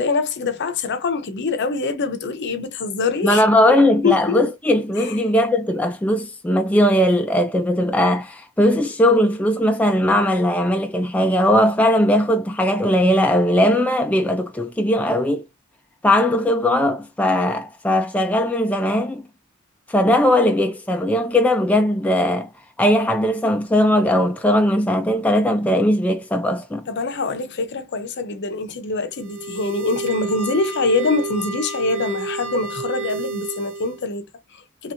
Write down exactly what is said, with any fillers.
تلاقي نفسك دفعتي رقم كبير قوي. ايه ده؟ بتقولي ايه؟ بتهزري؟ ما انا بقول لك، لا بصي، الفلوس دي بجد بتبقى فلوس ماتيريال، بتبقى فلوس الشغل، فلوس مثلا المعمل اللي هيعمل لك الحاجه. هو فعلا بياخد حاجات قليله قوي لما بيبقى دكتور كبير قوي، فعنده خبره، ف... فشغال من زمان، فده هو اللي بيكسب. غير كده بجد اي حد لسه متخرج او متخرج من سنتين ثلاثه بتلاقيه مش بيكسب اصلا. طب انا هقولك فكره كويسه جدا انت دلوقتي اديتيهاني. انت لما تنزلي في عياده ما تنزليش عياده مع حد متخرج قبلك بسنتين ثلاثه كده.